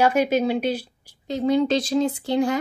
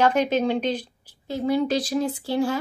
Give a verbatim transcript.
या फिर pigmentation pigmentation skin है